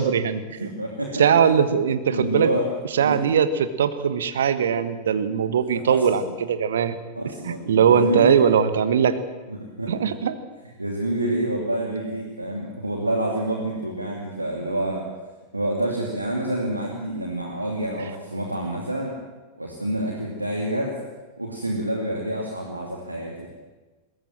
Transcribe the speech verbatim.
يعني ساعة والّا أنت خُد بالك ساعة ديّة في الطبخ مش حاجة يعني، ده الموضوع بيطوّل عن كده كمان، اللي هو أنت أيوه لو هتعمل لك يا زميلي إيه والله رجلي فاهم، والله العظيم بطني بتوجعني، فاللي هو ما باقدرش أس يعني أنا مثلًا لمّا عندي لمّا آجي أقف في مطعم مثلًا واستنى الأكل بتاعي يجهز، أقسم بالله بيبقى دي أصعب لحظات حياتي.